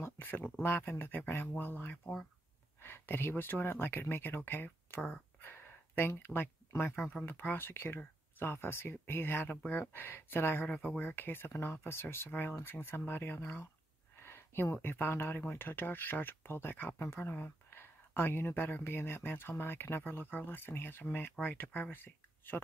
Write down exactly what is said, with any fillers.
laughing that they were going to have Will lie for him. That he was doing it, like it'd make it okay for thing. Like my friend from the prosecutor's office, he, he had a weird, said I heard of a weird case of an officer surveillancing somebody on their own. He, he found out, he went to a judge, judge pulled that cop in front of him. Oh, you knew better than being in that man's home, and I could never look or listen. He has a right to privacy.